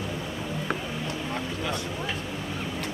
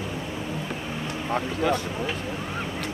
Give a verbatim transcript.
Octopus.